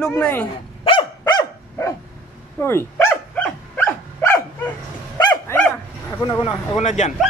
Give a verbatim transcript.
Lug na eh. Uy. Ay na. Ako na, ako na. Ako na dyan.